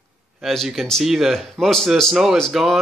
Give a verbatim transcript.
As you can see, the most of the snow is gone.